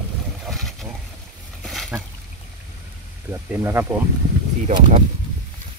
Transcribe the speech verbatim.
ครับเกือบเต็มแล้วครับผมสี่ดอกครับ